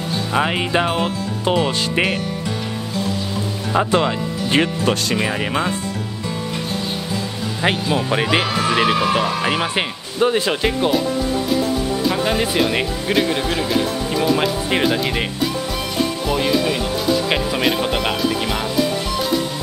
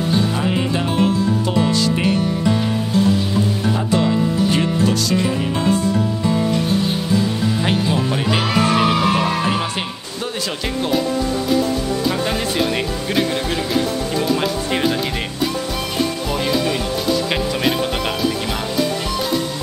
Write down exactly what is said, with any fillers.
間を通して、あとはギュッと締め上げます。はい、もうこれで崩れることはありません。どうでしょう、結構簡単ですよね。ぐるぐるぐるぐる紐を巻きつけるだけでこういう風にしっかり留めることができます。